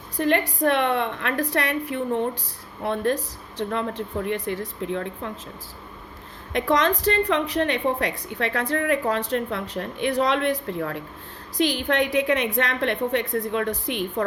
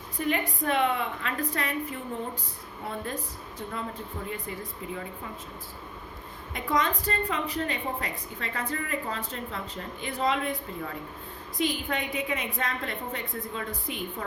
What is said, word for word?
So let's uh, understand few notes on this trigonometric Fourier series periodic functions. A constant function f of x, if I consider a constant function, is always periodic. See, if I take an example, f of x is equal to c, for